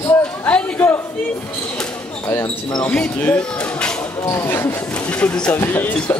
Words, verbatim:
Allez Nico. Allez, un petit malentendu. Il faut de servir.